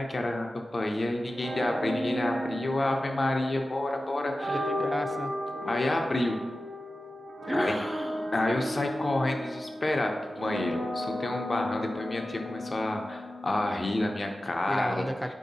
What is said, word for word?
Chiara campanha, ninguém dá abriu, ninguém dá abriu, Ave Maria, bora, bora. De graça. Aí abriu. Aí, aí eu saí correndo desesperado pro banheiro. Soltei um barrão, depois minha tia começou a, a rir na minha cara.